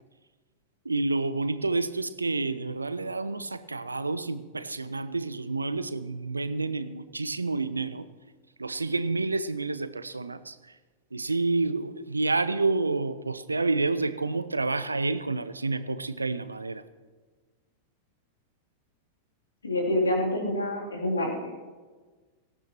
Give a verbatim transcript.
Y lo bonito de esto es que de verdad le da unos acabados impresionantes y sus muebles se venden en muchísimo dinero. Los siguen miles y miles de personas. Y sí, diario postea videos de cómo trabaja él con la resina epóxica y la madera. Sí, definitivamente es, una, es un arte.